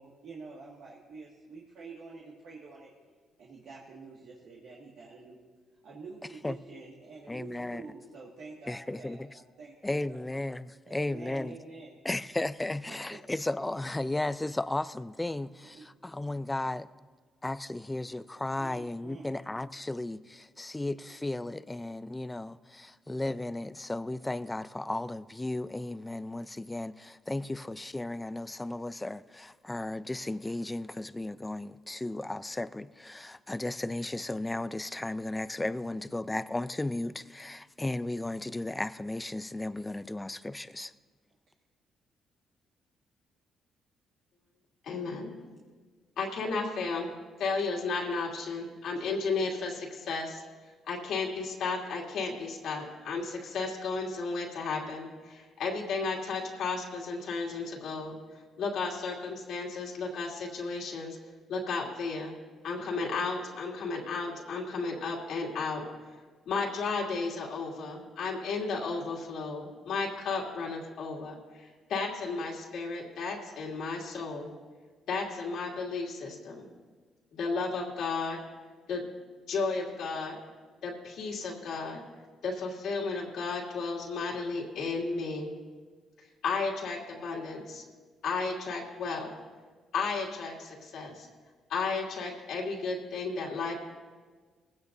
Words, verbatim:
You know, I'm like, we, we prayed on it and prayed on it, and he got the news yesterday that he got a new, a new position and a Amen. New school. So thank God for that. Thank Amen. God. Amen. Amen. It's a yes, it's an awesome thing uh, when God actually hears your cry and you can actually see it, feel it, and you know, live in it. So we thank God for all of you. Amen. Once again, thank you for sharing. I know some of us are are disengaging because we are going to our separate uh, destinations. So now at this time, we're going to ask for everyone to go back onto mute, and we're going to do the affirmations, and then we're going to do our scriptures. Amen. I cannot fail. Failure is not an option. I'm engineered for success. I can't be stopped. I can't be stopped. I'm success going somewhere to happen. Everything I touch prospers and turns into gold. Look out circumstances. Look out situations. Look out fear. I'm coming out. I'm coming out. I'm coming up and out. My dry days are over. I'm in the overflow. My cup runneth over. That's in my spirit. That's in my soul. That's in my belief system. The love of God, the joy of God, the peace of God, the fulfillment of God dwells mightily in me. I attract abundance. I attract wealth. I attract success. I attract every good thing that life